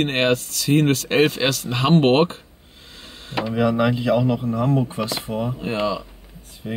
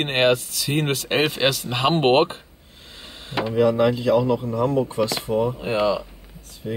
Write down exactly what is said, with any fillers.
erst zehn bis elf erst in Hamburg. Ja, wir hatten eigentlich auch noch in Hamburg was vor. Ja.